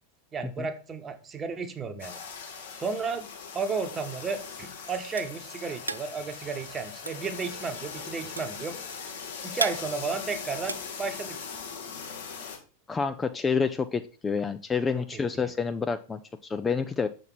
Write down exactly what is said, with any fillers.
Hı Yani hı. bıraktım sigara içmiyorum yani. Sonra aga ortamları aşağı iniyor sigara içiyorlar. Aga sigara içer misin? E, bir de içmem diyor. iki de içmem diyor. İki ay sonra falan tekrardan başladık. Kanka çevre çok etkiliyor yani. Çevren Çok içiyorsa etkili. senin bırakman çok zor. Benimki de